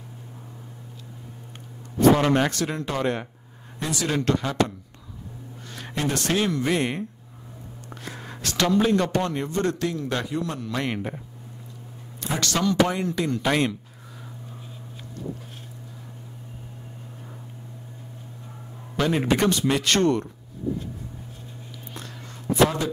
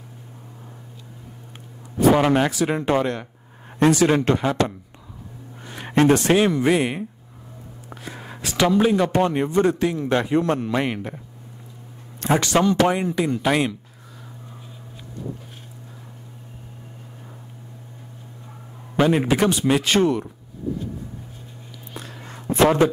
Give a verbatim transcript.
for an accident or an incident to happen. In the same way, stumbling upon everything, the human mind, at some point in time, when it becomes mature, for the